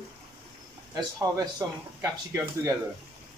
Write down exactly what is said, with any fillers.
Let's harvest some capsicum together.